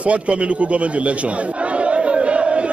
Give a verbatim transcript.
Forthcoming local government election.